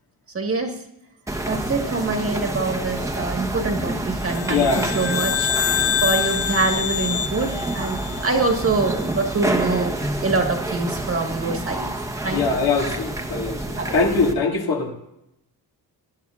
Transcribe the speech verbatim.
So yes, that's it from my end about this uh, important topic, and thank you so Yeah. much for your valuable input. And I also got to know a lot of things from your side. Thank Yeah, I you. also, I also. Thank you. Thank you for the